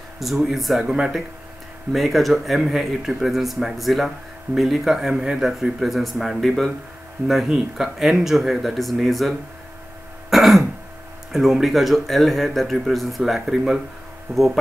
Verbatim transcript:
जू is zygomatic. मे का जो M है इट रिप्रेजेंट्स मैक्सिला. मिली का M है दैट रिप्रेजेंट्स मैंडिबल. नहीं का N जो है दैट इज नेजल. लोमड़ी का जो L है दैट रिप्रेजेंट्स लैक्रिमल. वो